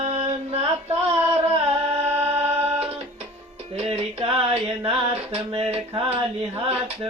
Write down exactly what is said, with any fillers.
नातारा तेरी कायनात मेरे खाली हाथ